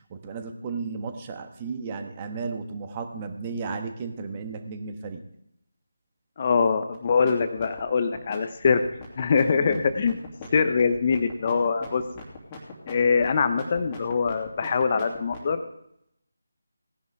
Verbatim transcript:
وتبقى نازل كل ماتش فيه يعني امال وطموحات مبنيه عليك انت بما انك نجم الفريق. اه بقول لك بقى، هقول لك على السر. السر يا زميلي اللي هو بص، إيه، انا عامه اللي هو بحاول على قد ما اقدر